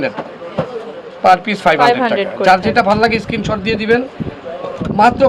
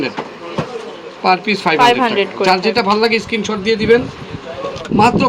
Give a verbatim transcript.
Per piece five hundred, যার যেটা ভালো লাগে স্ক্রিনশট দিয়ে দিবেন। মাত্র